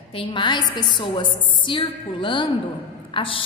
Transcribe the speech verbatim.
tem mais pessoas circulando, a